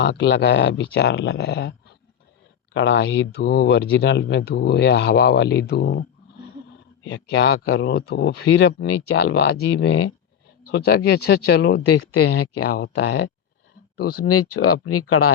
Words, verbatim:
आँख लगाया, विचार लगाया, कढ़ाई दूँ, ओरिजिनल में दूँ या हवा वाली दूँ या क्या करूँ। तो वो फिर अपनी चालबाजी में सोचा कि अच्छा चलो देखते हैं क्या होता है। तो उसने अपनी कढ़ाई